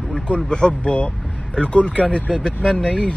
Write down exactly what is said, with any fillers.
والكل بحبه، الكل كانت بتمنى يجي